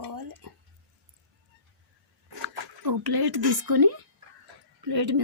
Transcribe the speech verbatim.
పెట్టుకోవాలి. ఒక ప్లేట్ తీసుకొని ప్లేట్ మీద